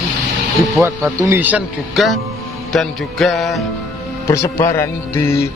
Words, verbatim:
dibuat batu nisan juga dan juga bersebaran di